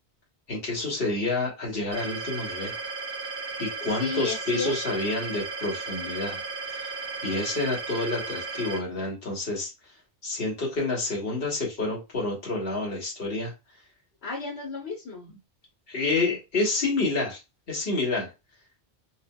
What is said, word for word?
¿En qué sucedía al llegar al último nivel? ¿Y Sí, cuántos es pisos cierto. habían de profundidad? Y ese era todo el atractivo, ¿verdad? Entonces, siento que en la segunda se fueron por otro lado la historia. Ah, ya no es lo mismo. Eh, es similar, es similar,